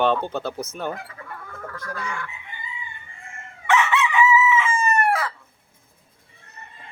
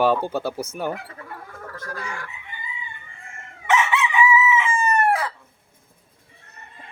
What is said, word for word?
Wapo, patapos na oh. Patapos na rin yun.